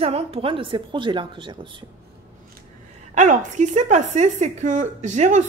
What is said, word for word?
pour un de ces projets-là que j'ai reçu. Alors, ce qui s'est passé, c'est que j'ai reçu